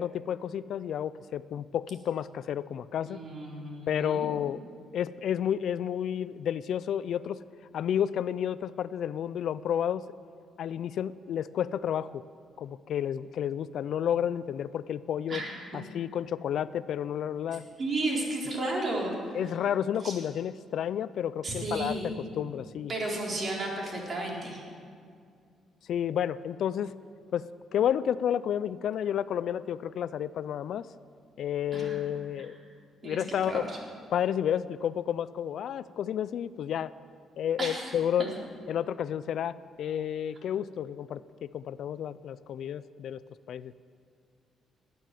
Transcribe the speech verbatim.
tipo de cositas y hago que sepa un poquito más casero como a casa, pero es, es, muy, es muy delicioso. Y otros amigos que han venido de otras partes del mundo y lo han probado, al inicio les cuesta trabajo, como que les, que les gusta, no logran entender por qué el pollo así con chocolate, pero no la verdad. Sí, es que es raro. Es raro, es una combinación extraña, pero creo que sí, el paladar te acostumbra, sí. Pero funciona perfectamente. Sí, bueno, entonces, pues qué bueno que has probado la comida mexicana. Yo la colombiana, tío, creo que las arepas nada más. Eh, hubiera estado padre si hubieras explicado un poco más cómo, ah, se cocina así, pues ya. Eh, eh, seguro en otra ocasión será. Eh, qué gusto que, compart que compartamos la, las comidas de nuestros países.